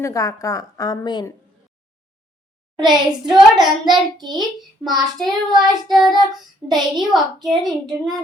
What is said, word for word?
గాక. ఆమేన్. Praise the lord అందరికీ. Master voice ద్వారా డైలీ వాక్యాన్ని వింటున్నారు